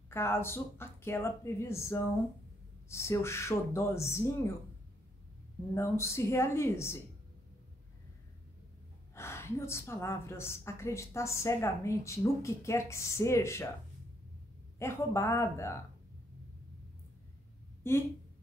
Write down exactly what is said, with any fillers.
caso aquela previsão, seu xodózinho, não se realize. Em outras palavras, acreditar cegamente no que quer que seja é roubada. E